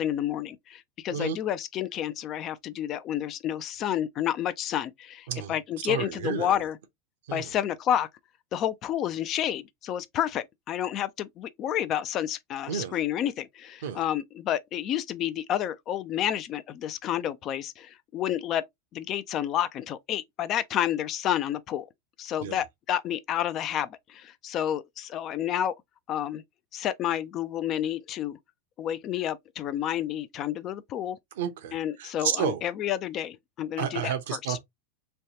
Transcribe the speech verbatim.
thing in the morning because I Mhm. do have skin cancer. I have to do that when there's no sun or not much sun. If I Oh, can get sorry to into the hear that. water by Mm. seven o'clock, the whole pool is in shade, so it's perfect. I don't have to w worry about suns uh, Yeah. screen or anything. Huh. Um, but it used to be the other old management of this condo place wouldn't let the gates unlock until eight. By that time, there's sun on the pool, so Yeah. that got me out of the habit. So so I'm now, um, set my Google Mini to wake me up to remind me, "Time to go to the pool," Okay. and so, um, So every other day, I'm gonna I do I that have to first. stop